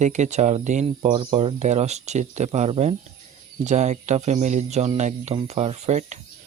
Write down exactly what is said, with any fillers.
থেকে চার দিন পর পর ঢেঁড়স ছিঁড়তে পারবেন, যা একটা ফ্যামিলির জন্য একদম পারফেক্ট।